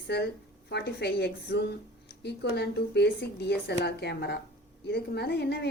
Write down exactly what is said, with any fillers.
forty-five x zoom equivalent to basic D S L R camera. இதுக்கு மேல என்ன